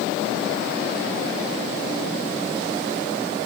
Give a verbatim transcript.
(no speech)